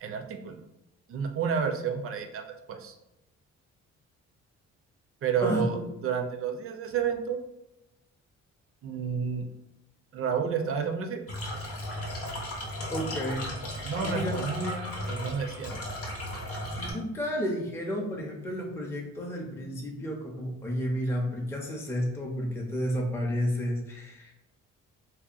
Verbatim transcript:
el artículo, una versión para editar después. Pero ah. durante los días de ese evento, mmm, Raúl estaba desaparecido. Ok. No no decía nada. Nunca le dijeron, por ejemplo, en los proyectos del principio, como, oye, mira, ¿por qué haces esto? ¿Por qué te desapareces?